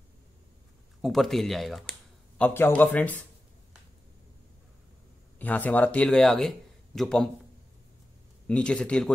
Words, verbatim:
ऊपर तेल जाएगा। अब क्या होगा फ्रेंड्स, यहां से हमारा तेल गया आगे, जो पंप नीचे से तेल को